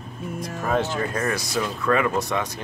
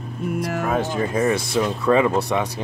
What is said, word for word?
I'm surprised your hair is so incredible, Saskia.